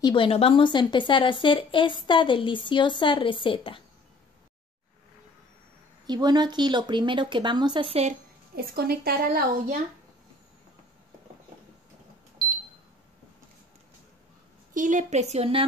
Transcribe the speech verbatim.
Y bueno, vamos a empezar a hacer esta deliciosa receta. Y bueno, aquí lo primero que vamos a hacer es conectar a la olla y le presionamos